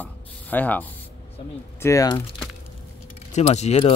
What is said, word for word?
还好。什么？这啊，这嘛是迄个。